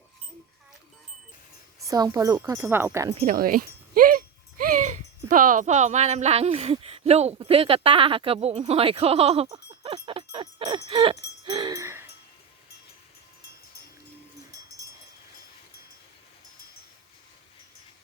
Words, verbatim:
ซองพอลูกเขาสวากันพี่น้องเอ้ยพ่อพ่อมาน้ำลังลูกถือกระตากระบุงหอยคอ